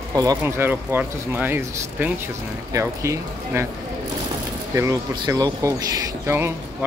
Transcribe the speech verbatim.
colocam os aeroportos mais distantes, né? Que é o que, né? Pelo, por ser low cost. Então,